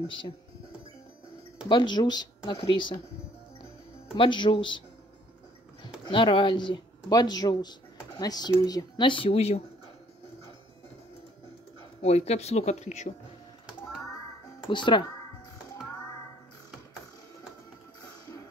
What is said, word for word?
Баджус на Криса. Баджус на Ральзи. Баджус на Сьюзи. На Сьюзю. Ой, капслок отключу. Быстро.